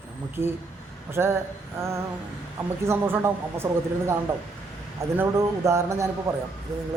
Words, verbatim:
നമുക്ക് പക്ഷേ അമ്മയ്ക്ക് സന്തോഷം ഉണ്ടാവും, അമ്മ സ്വർഗത്തിലിരുന്ന് കാണണ്ടാവും. അതിനോട് ഉദാഹരണം ഞാനിപ്പോൾ പറയാം. ഇത് നിങ്ങൾ